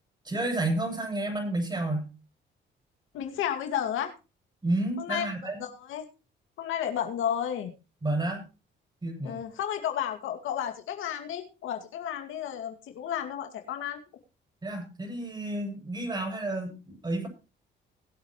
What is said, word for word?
Chị ơi rảnh không sang nhà em ăn bánh xèo à? Bánh xèo bây giờ á? Ừ, Hôm nay đang lại làm bận đấy. rồi. Hôm nay lại bận rồi. Bận á? Tiếc nhỉ. Ừ, không thì cậu bảo cậu cậu bảo chị cách làm đi. Cậu bảo chị cách làm đi rồi chị cũng làm cho bọn trẻ con ăn. Thế à? Thế thì ghi vào hay là ấy vẫn?